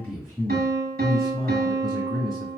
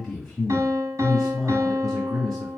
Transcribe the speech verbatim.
If you, when he smiled, it was a grimace of